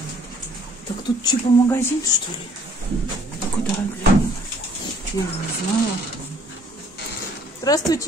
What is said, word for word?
Так тут типа магазин, что ли? Куда глянь? Я не знала. Здравствуйте.